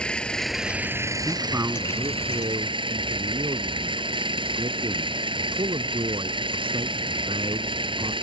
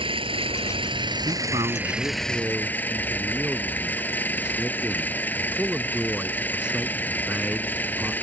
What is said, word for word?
He found this was the chameleon, slipped in, full of joy at the sight of the bags, pockets,